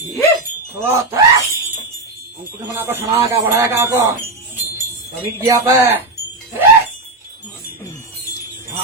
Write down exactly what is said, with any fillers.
Aku dah nak kesana ke mana ke aku? Tapi dia apa?